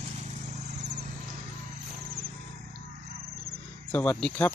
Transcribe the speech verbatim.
สวัสดีครับ